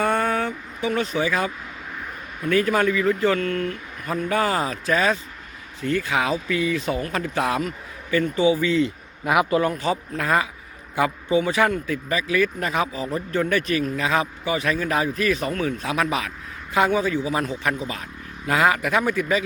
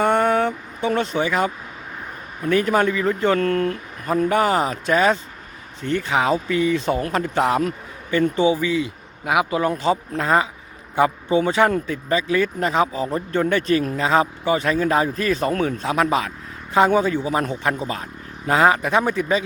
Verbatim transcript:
ครับต้องรถสวยครับวันนี้จะมารีวิวรถยนต์ Honda Jazz สีขาวปีสองพันสิบสามเป็นตัว V นะครับตัวรองท็อปนะฮะกับโปรโมชั่นติดแบ็คลิสต์นะครับออกรถยนต์ได้จริงนะครับก็ใช้เงินดาวน์อยู่ที่ สองหมื่นสามพัน บาทค่างวดก็อยู่ประมาณ หกพัน กว่าบาทนะฮะแต่ถ้าไม่ติดแบ็ค